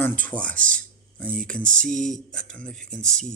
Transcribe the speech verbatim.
twice, and you can see, I don't know if you can see